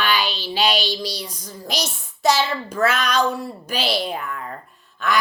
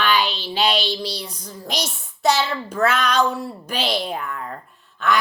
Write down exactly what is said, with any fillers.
My name is Mister Brown Bear.